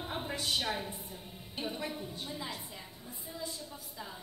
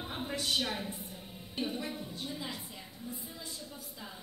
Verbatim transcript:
Обращаємося. Ми нація, ми сила, що повстали.